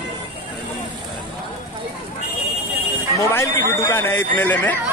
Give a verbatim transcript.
Mobile की भी दुकान है इस मेले में।